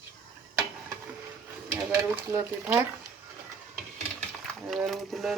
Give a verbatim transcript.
এবার উতলতে থাক, এবার উতলে